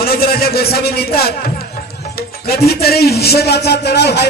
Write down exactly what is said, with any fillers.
मनोजराजा गोसावी लिहितात, कधीतरी हिशोबाचा तणाव